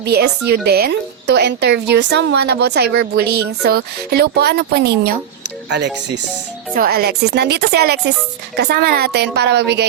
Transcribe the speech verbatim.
D S U din to interview someone about cyberbullying. So, hello po, ano po name nyo? Alexis. So, Alexis. Nandito si Alexis kasama natin para magbigay